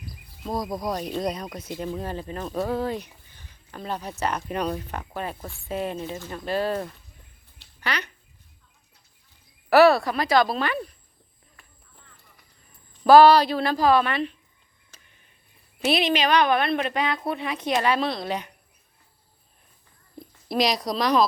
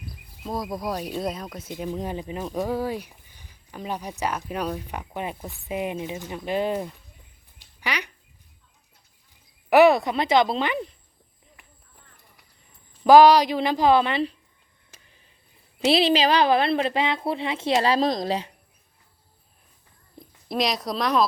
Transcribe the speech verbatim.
โม่พ่อพ่อเอื้อยเฮาก็สิได้เมื่อเลยพี่น้องเอ้ยอำลาพระจากพี่น้องเอ้ยฝากกดไลค์กดแชร์นี่เด้อพี่น้องเด้อฮะเออขับมาจอดบึงมันบออยู่น้ำพอมันนี่นี่แม่ว่าว่ามันบริไปหาคุดหาเขียอะไรมึงเลยแม่คือมาหอ